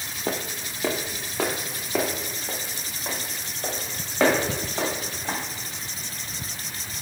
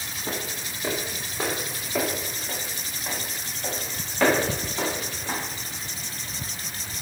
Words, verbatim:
(no speech)